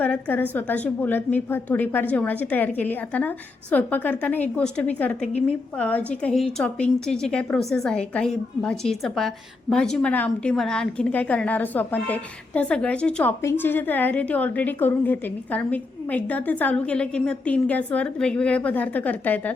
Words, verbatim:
करत करत स्वतःशी बोलत मी फ थोडीफार जेवणाची तयारी केली. आता ना स्वयंपाक करताना एक गोष्ट मी करते की मी जी काही चॉपिंगची जी काही प्रोसेस आहे, काही भाजी चपा भाजी म्हणा, आमटी म्हणा, आणखीन काय करणार असो आपण ते त्या सगळ्याची चॉपिंगची जी तयारी आहे ती ऑलरेडी करून घेते मी. कारण मी एकदा ते चालू केलं की मी तीन गॅसवर वेगवेगळे पदार्थ करता येतात.